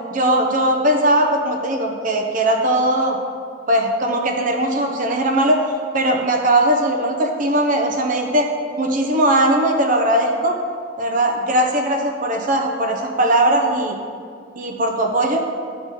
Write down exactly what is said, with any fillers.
Yo, yo pensaba, pues como te digo, que, que era todo, pues como que tener muchas opciones era malo, pero me acabas de subir la autoestima, me, o sea, me diste muchísimo ánimo y te lo agradezco, de verdad. Gracias, gracias por esas, por esas palabras y, y por tu apoyo.